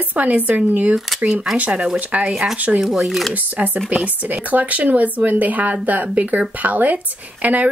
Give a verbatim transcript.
This one is their new cream eyeshadow, which I actually will use as a base today. The collection was when they had the bigger palette, and I